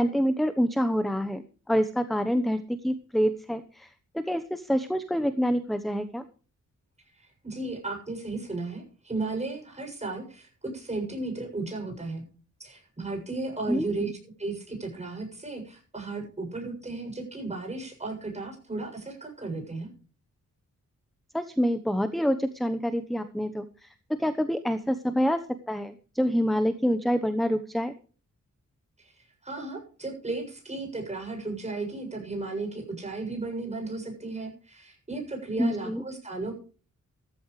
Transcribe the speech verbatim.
Centimetre ऊंचा हो रहा है और इसका कारण धरती की प्लेट्स है। तो क्या इसमें सचमुच कोई वैज्ञानिक वजह है क्या? जी, आपने सही सुना है। हिमालय हर साल कुछ सेंटीमीटर ऊंचा होता है। भारतीय और हम्म। यूरेशियन प्लेट्स की टकराहट से पहाड़ ऊपर उठते हैं, जबकि बारिश और कटाव थोड़ा असर कम कर देते हैं। सच में बहुत ही रोचक जानकारी दी आपने तो। तो क्या कभी ऐसा समय आ सकता है जब हिमालय की ऊंचाई बढ़ना रुक जाए? हाँ हाँ, जब प्लेट्स की टकराहट रुक जाएगी, तब हिमालय की ऊंचाई भी बढ़नी बंद हो सकती है। ये प्रक्रिया जी। लाखों सालों